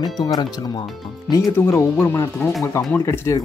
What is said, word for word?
தூங்க ஆரம்பிச்சிடணுமா? நீங்கள் தூங்குற ஒவ்வொரு மணி நேரத்துக்கும் உங்களுக்கு அமௌண்ட் கிடைச்சிட்டே இருக்கும்.